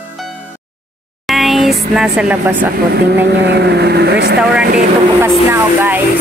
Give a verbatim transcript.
Guys, nasa labas ako. Tingnan nyo yung restaurant dito. Bukas na, oh guys.